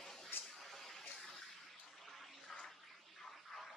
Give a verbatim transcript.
(no speech)